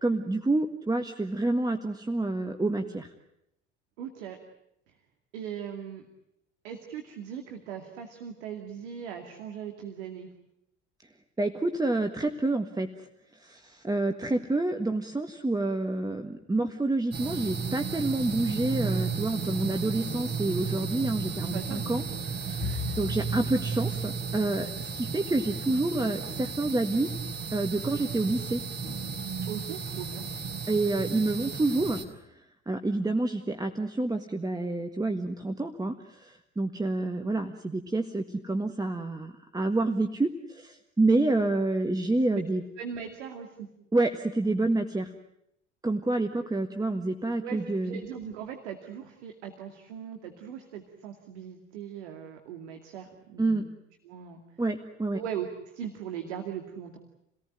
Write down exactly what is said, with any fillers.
Comme du coup, tu vois, je fais vraiment attention, heu, aux matières. OK. Et hem, est-ce que tu dirais que ta façon de t'habiller a changé avec les années? Bah, écoute, heu, très peu en fait. Heu, très peu dans le sens où, hem, morphologiquement, j'ai pas tellement bougé, heu, tu vois, entre mon adolescence et aujourd'hui, hein, j'ai quarante-cinq ans, donc j'ai un peu de chance. Heu, ce qui fait que j'ai toujours, heu, certains habits, heu, de quand j'étais au lycée OK, trop bien. et heu, ils me vont toujours. Alors évidemment, j'y fais attention parce que, bah, tu vois, ils ont trente ans, quoi. Donc heu, voilà, c'est des pièces, qui commencent à à avoir vécu. Mais heu, j'ai, heu, Mais des bonne matière aussi. ouais, c'était des bonnes matières. Comme quoi à l'époque, heu, tu vois, on faisait pas que Ouais, c'est ce que de j'allais dire. Donc en fait, tu as toujours fait attention, tu as toujours eu cette sensibilité, heu, aux matières mmh, ou du moins ouais, ouais, ouais. ouais, au textile pour les garder le plus longtemps.